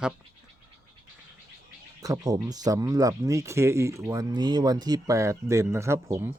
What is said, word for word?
ครับครับผมสำหรับนิเคอิวันนี้วันที่แปดเด่นนะครับผม